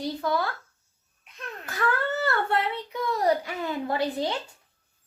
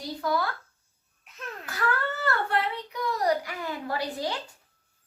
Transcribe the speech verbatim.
C for car. Very good. And what is it?